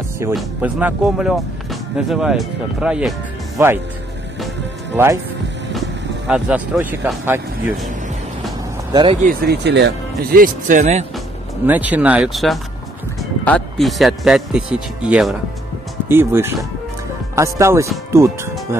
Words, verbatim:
Сегодня познакомлю. Называется проект White Life от застройщика Hughes. Дорогие зрители, здесь цены начинаются от пятидесяти пяти тысяч евро и выше. Осталось тут